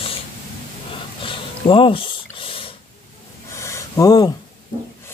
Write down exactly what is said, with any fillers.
Wow. Oh.